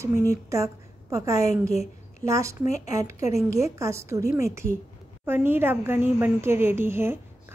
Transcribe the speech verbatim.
Minute तक पकाएंगे। Last में ऐड करेंगे कस्तूरी मेथी। पनीर अफगानी बनके रेडी है।